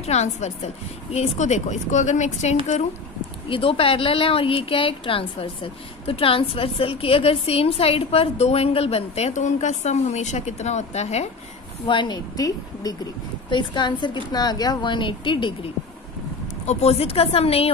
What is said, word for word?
Transversal. ये इसको देखो, इसको अगर मैं एक्सटेंड करूं, ये दो पैरेलल हैं और ये क्या है, एक ट्रांसवर्सल। तो ट्रांसवर्सल की अगर सेम साइड पर दो एंगल बनते हैं तो उनका सम हमेशा कितना होता है, एक सौ अस्सी डिग्री। तो इसका आंसर कितना आ गया, एक सौ अस्सी डिग्री। ऑपोजिट का सम नहीं